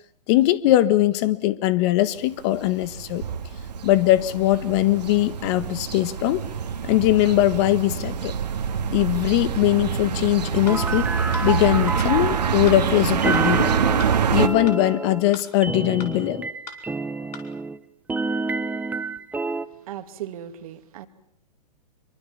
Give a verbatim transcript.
thinking we are doing something unrealistic or unnecessary. But that's what when we have to stay strong and remember why we started. Every meaningful change in history began with someone who refused to give up, even when others uh, didn't believe. Absolutely.